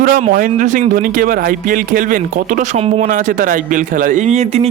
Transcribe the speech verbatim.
মহেন্দ্র সিং ধোনি কি এবার আইপিএল খেলবেন, কতটা সম্ভাবনা আছে তার আইপিএল খেলার, এই নিয়ে তিনি